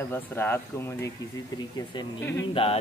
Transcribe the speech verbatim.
बस रात को मुझे किसी तरीके से नींद आ